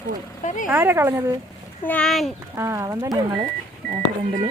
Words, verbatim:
ആരാ കളഞ്ഞത്? ഞാൻ. ആ അവൻ തന്നെ. ഞങ്ങള് ഫ്രണ്ടില്